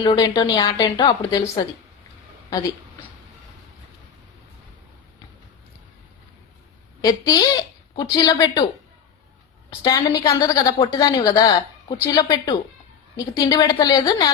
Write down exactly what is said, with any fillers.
ఏంటో నీ ఆట ఏంటో అప్పుడు తెలుస్తుంది. అది ఎత్తి కుర్చీలో పెట్టు. స్టాండ్ నీకు అందదు కదా, పొట్టిదానివి కదా, కుర్చీలో పెట్టు. నీకు తిండి పెడతలేదు.